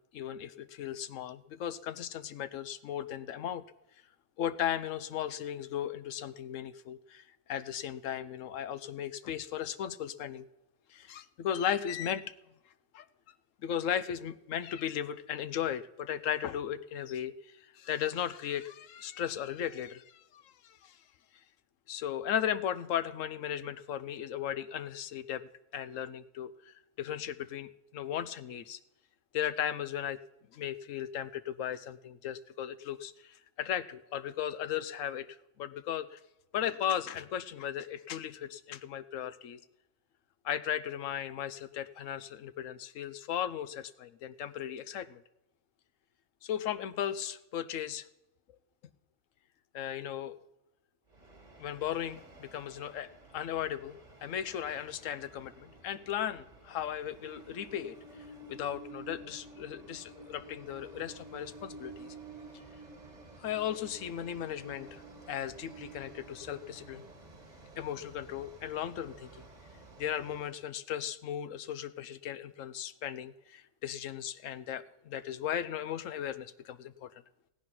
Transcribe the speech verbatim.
even if it feels small, because consistency matters more than the amount. Over time, you know, small savings grow into something meaningful. At the same time, you know, I also make space for responsible spending, because life is meant because life is m- meant to be lived and enjoyed, but I try to do it in a way that does not create stress or regret later. So another important part of money management for me is avoiding unnecessary debt and learning to differentiate between, you know, wants and needs. There are times when I may feel tempted to buy something just because it looks attractive or because others have it, but because but I pause and question whether it truly fits into my priorities. I try to remind myself that financial independence feels far more satisfying than temporary excitement. So from impulse purchase, uh, you know, when borrowing becomes, you know, a- unavoidable, I make sure I understand the commitment and plan how I wi- will repay it without, you know, dis- dis- disrupting the rest of my responsibilities. I also see money management as deeply connected to self-discipline, emotional control, and long-term thinking. There are moments when stress, mood, or social pressure can influence spending decisions, and that that is why, you know, emotional awareness becomes important.